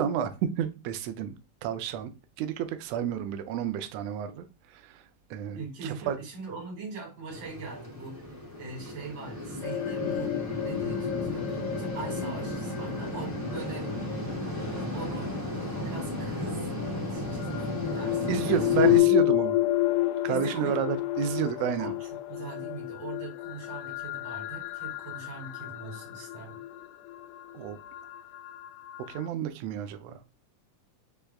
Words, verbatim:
ama besledim. Tavşan, kedi köpek saymıyorum bile. on on beş tane vardı. Ee, E, Kedi Kefal köpek. Şimdi onu deyince aklıma şey geldi. Bu e, şey vardı. Sailor Moon mu ne diyorsunuz ona? İşte Ay Savaşçısı vardı. O dönem onu biraz kız çizgi izliyordum. Ben versiyonu. izliyordum onu. İzle Kardeşimle o beraber izliyorduk aynen. o çok güzel değil miydi? Orada konuşan bir kedi vardı. Hep kedi, konuşan bir kedim olsun isterdim. O Pokemon da kim ya acaba?